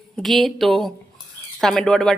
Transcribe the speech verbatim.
ઘી તો સામે દોઢ વાટકી